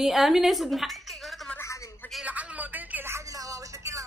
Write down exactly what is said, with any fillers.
آمنة يسد